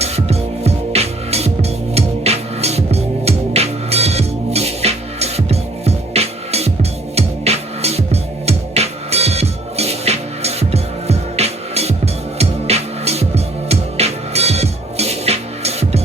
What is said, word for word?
(no speech)